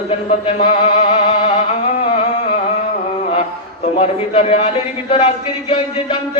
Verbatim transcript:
তোমার ভিতরে আলীর ভিতরে আজকের কি হয়েছে জানতে